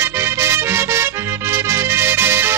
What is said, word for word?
(no speech)